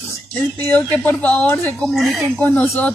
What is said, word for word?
Les pido que por favor se comuniquen con nosotros.